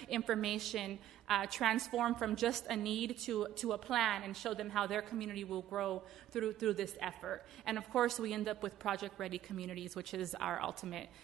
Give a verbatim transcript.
information uh, transform from just a need to, to a plan and show them how their community will grow through, through this effort. And of course, we end up with project-ready communities, which is our ultimate